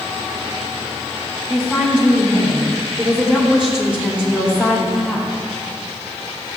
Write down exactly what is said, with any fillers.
They find me here because I don't wish to return to your side of the house.